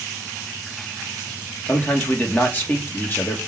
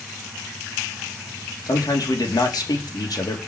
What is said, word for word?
Sometimes we did not speak to each other